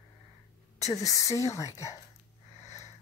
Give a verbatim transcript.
to the ceiling.